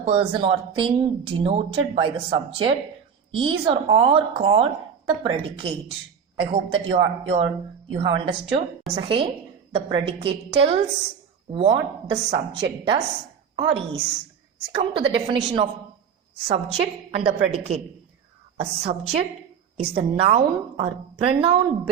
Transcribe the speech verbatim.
person or thing denoted by the subject is or are called the predicate. I hope that you are you are you have understood. Once again, the predicate tells what the subject does or is. So come to the definition of subject and the predicate. A subject is the noun or pronoun